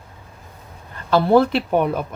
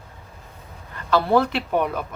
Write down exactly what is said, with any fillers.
A multiple of